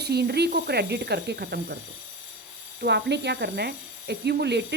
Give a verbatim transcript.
Machinery को credit करके ख़त्म कर दो। तो आपने क्या करना है, एक्यूमुलेटेड